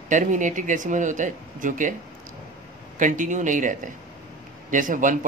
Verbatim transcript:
terminating decimal होता है जो कि कंटिन्यू नहीं रहते हैं, जैसे वन